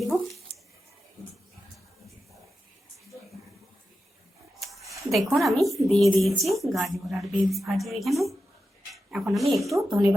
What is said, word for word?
দেখুন আমি দিয়ে দিয়েছি গাজর আর বিনস ভাজা এখানে। এখন আমি একটু ধনে